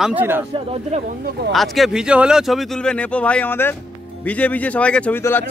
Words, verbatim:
নামছি না। আজকে ভিজে হলেও ছবি তুলবে নেপো ভাই আমাদের, ভিজে ভিজে সবাইকে ছবি তোলাচ্ছে।